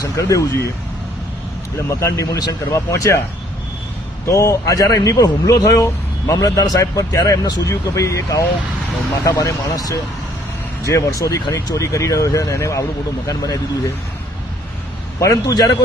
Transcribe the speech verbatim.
કરી દેવું જોઈએ. એટલે મકાન ડિમોલિશન કરવા પહોંચ્યા તો આ જ્યારે એમની પર હુમલો થયો મામલતદાર સાહેબ પર, ત્યારે એમને સૂઝ્યું કે ભાઈ એક આવો માથાભારે માણસ છે જે વર્ષોથી ખનીજ ચોરી કરી રહ્યો છે અને એને આવડું મોટું મકાન બનાવી દીધું છે. પરંતુ જ્યારે